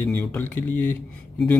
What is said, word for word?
neutral के लिए